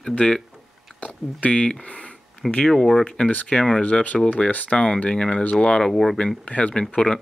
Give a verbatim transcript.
the the gear work in this camera is absolutely astounding. I mean, there's a lot of work been has been put on,